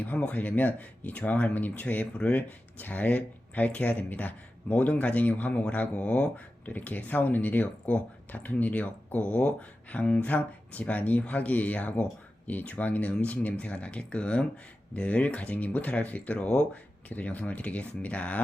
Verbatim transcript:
화목하려면 이 조항할머님 초에 불을 잘 밝혀야 됩니다. 모든 가정이 화목을 하고 또 이렇게 싸우는 일이 없고 다투는 일이 없고 항상 집안이 화기애애하고 이 주방에 있는 음식 냄새가 나게끔 늘 가정이 무탈할 수 있도록 기도 정성을 드리겠습니다.